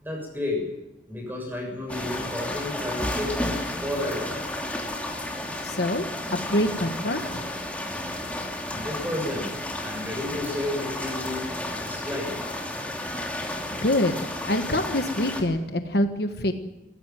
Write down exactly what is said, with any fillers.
That's great because right now you performance anxiety forever. So, upgrade butler. Therefore, yes, I'm ready to save everything slightly. Good. I'll come this weekend and help you fix